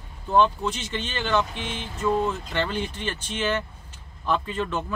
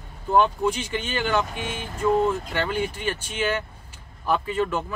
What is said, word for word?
तो आप कोशिश करिए, अगर आपकी जो ट्रैवल हिस्ट्री अच्छी है, आपके जो डॉक्यूमेंट